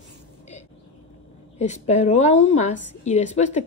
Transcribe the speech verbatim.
Esperó aún más y después de